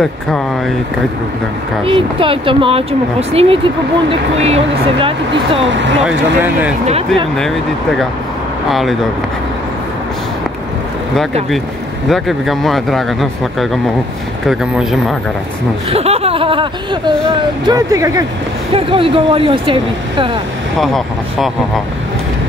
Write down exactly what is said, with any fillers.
Čekaj, kaj drug dan kažem. I to je to, malo ćemo posnimiti po Bundeku i onda se vratiti isto vlog. A i za mene je stativ, ne vidite ga, ali dobro. Dakle bi, dakle bi ga moja draga nosila kad ga, mogu, kad ga može magarac nositi. Čujete ga kako on govori o sebi. Ha ha ha ha ha.